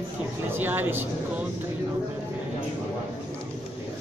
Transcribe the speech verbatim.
ecclesiali si incontrino.